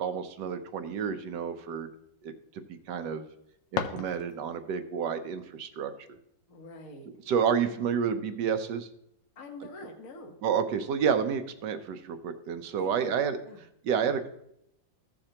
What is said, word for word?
almost another twenty years, you know, for it to be kind of implemented on a big wide infrastructure. Right. So are you familiar with what B B S is? I'm not, no. Oh, okay. So yeah, let me explain it first real quick then. So I, I had, yeah, I had a